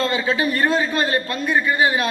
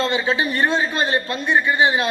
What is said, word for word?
இருக்கட்டும், இருவருக்கும் அதில் பங்கு இருக்கிறது.